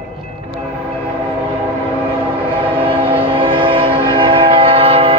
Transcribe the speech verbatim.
(no speech)